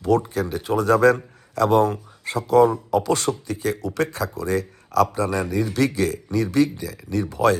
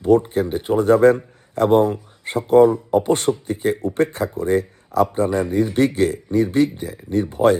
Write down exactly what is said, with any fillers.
vote কেন্দ্রে চলে যাবেন এবং সকল অপশক্তিকে উপেক্ষা করে আপনারা নির্বিঘ্নে নির্বিঘ্নে নির্ভয়ে